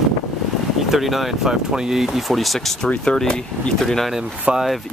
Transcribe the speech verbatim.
E thirty-nine, five twenty-eight, E forty-six, three thirty, E thirty-nine M five,